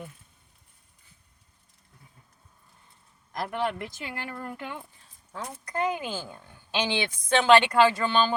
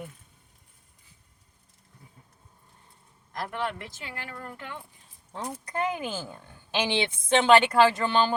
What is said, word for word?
I'd be like, bitch, you ain't got no room to talk. Okay, then. And if somebody called your mama